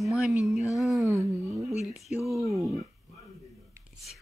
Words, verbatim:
Mommy, no, with you.